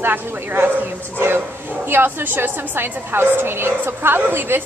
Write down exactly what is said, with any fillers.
exactly what you're asking him to do. He also shows some signs of house training, so probably this